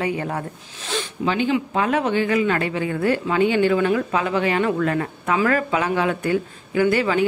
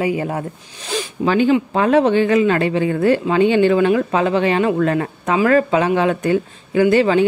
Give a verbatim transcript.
இயலாது. வணிகம் பல வகைகள் நடைபெறுகிறது. வணிக நிறுவனங்கள் பல வகையான உள்ளன. தமிழர் பழங்காலத்தில் இருந்தே வணிக